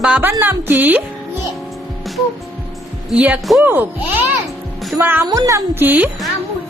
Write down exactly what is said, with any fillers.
বাবার নাম কি? ইয়াকুব। তোমার আম্মুর নাম কি?